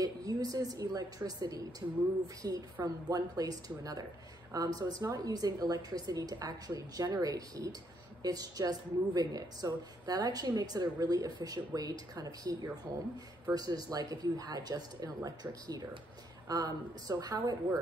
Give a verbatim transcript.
It uses electricity to move heat from one place to another. Um, so it's not using electricity to actually generate heat, it's just moving it. So that actually makes it a really efficient way to kind of heat your home versus like if you had just an electric heater. Um, so how it works.